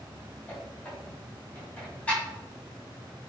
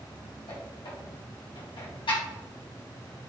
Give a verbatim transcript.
(no speech)